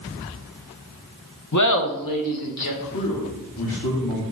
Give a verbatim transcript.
Well, ladies and gentlemen, we should